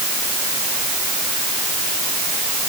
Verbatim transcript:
(no speech)